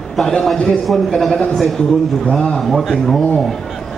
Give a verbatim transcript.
Tak ada majelis pun kadang-kadang saya turun juga, mau tengok.